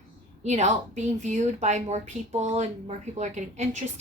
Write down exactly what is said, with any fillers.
you know, being viewed by more people and more people are getting interested